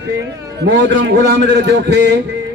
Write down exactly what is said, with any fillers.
मोहतरम गुलाम जोखे